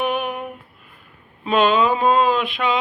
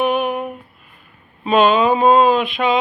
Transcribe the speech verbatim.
মম